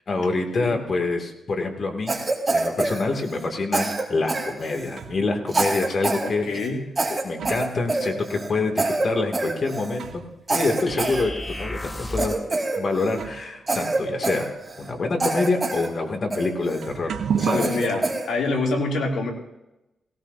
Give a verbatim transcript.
Ahorita, pues, por ejemplo, a mí, en lo personal, sí me fascinan las comedias. A mí las comedias es algo que Okey. me encantan, siento que puedes disfrutarlas en cualquier momento y estoy seguro de que tu novia también puede valorar tanto, ya sea una buena comedia o una buena película de terror, Pues ¿sabes? mira, a ella le gusta mucho la come